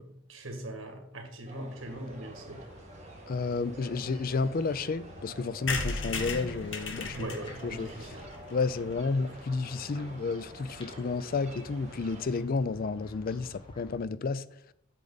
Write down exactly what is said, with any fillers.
Tu fais ça activement actuellement ou bien c'est... Euh, j'ai j'ai un peu lâché parce que forcément quand je suis en voyage, euh, bah, je, Ouais, ouais, je- je- ouais c'est vraiment beaucoup plus difficile, euh, surtout qu'il faut trouver un sac et tout, et puis les, tu sais, les gants dans un, dans une valise ça prend quand même pas mal de place.